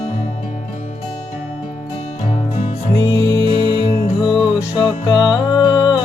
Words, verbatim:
স্নিগ্ধ সকাল